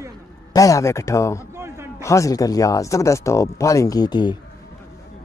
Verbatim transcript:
पहला विकेट हासिल कर लिया, जबरदस्त बॉलिंग की थी।